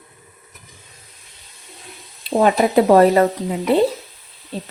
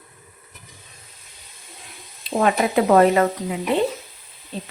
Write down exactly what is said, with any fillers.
Water అయితే boil అవుతుందండి.